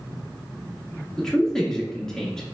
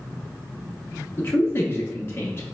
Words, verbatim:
The truth is, you can taint